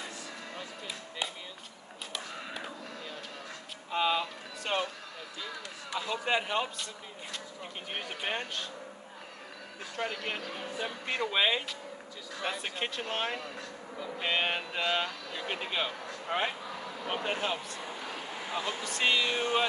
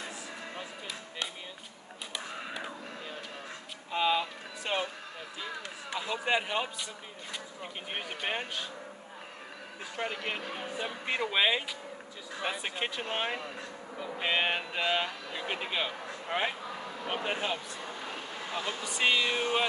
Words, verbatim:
Uh, so, I hope that helps. You can use a bench. Just try to get seven feet away. That's the kitchen line. And uh, you're good to go. All right? Hope that helps. I hope to see you. Uh,